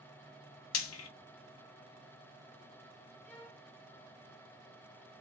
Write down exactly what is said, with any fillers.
(no speech)